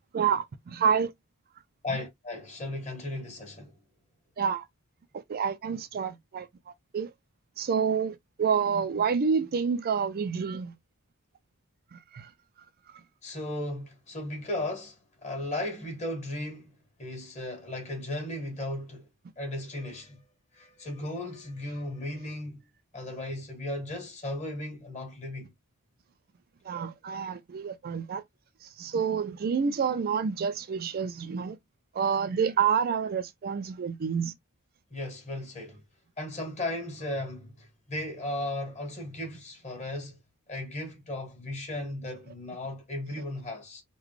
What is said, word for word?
Yeah. Hi. Hi, hi. Shall we continue this session? Yeah. Okay, I can start right now. Okay. So, uh, why do you think uh, we dream? So, so because a life without dream is uh, like a journey without a destination. So goals give meaning. Otherwise, we are just surviving, not living. Yeah, I agree about that. So, dreams are not just wishes, you know. Uh, they are our responsibilities. Yes, well said. And sometimes um, they are also gifts for us, a gift of vision that not everyone has.